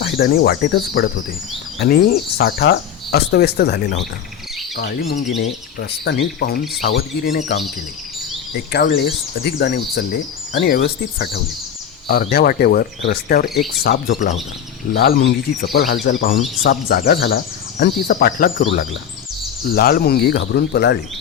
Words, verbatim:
ताईदाने वाटेतच पडत होते आणि साठा अस्तव्यस्त झालेला होता. काळी मुंगीने रस्ता नीट पाहून सावधगिरीने काम केले. एका वेळेस अधिक दाणे उचलले आणि व्यवस्थित साठवले. अर्ध्या वाटेवर रस्त्यावर एक साप झोपला होता. लाल मुंगीची चपळ हालचाल पाहून साप जागा झाला आणि तिचा पाठलाग करू लागला. लाल मुंगी घाबरून पळाली